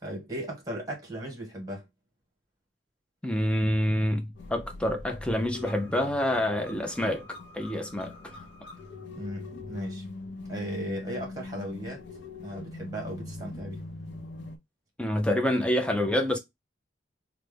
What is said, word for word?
طيب ايه اكتر اكلة مش بتحبها؟ مم، أكتر أكلة مش بحبها الأسماك، أي أسماك. مم. ماشي. ايه ايه اكتر حلويات آه، بتحبها او بتستمتع بيها؟ مم، تقريبا أي حلويات، بس